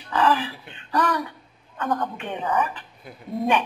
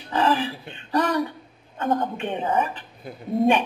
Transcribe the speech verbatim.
Ah, ah, anak kabugera? Ne.